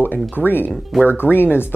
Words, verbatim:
and green, where green is